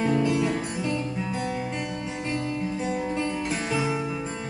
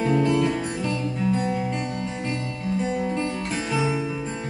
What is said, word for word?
(no speech)